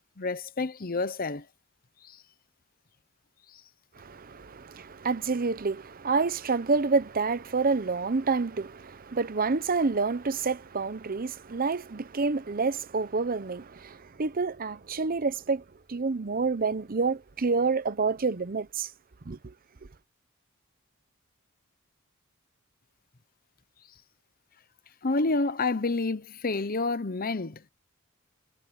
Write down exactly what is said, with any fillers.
Respect yourself. Absolutely. I struggled with that for a long time too. But once I learned to set boundaries, life became less overwhelming. People actually respect you more when you're clear about your limits. Earlier, I believed failure meant